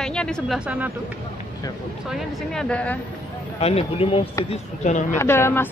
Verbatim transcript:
Kayaknya di sebelah sana tuh. Soalnya di sini ada. Anne, Blue Monster di Sultanahmet. Ada Mas